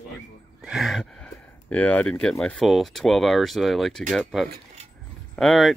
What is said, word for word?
Yeah, I didn't get my full twelve hours that I like to get, but all right.